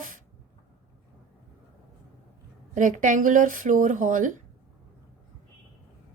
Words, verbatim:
rectangular floor hall.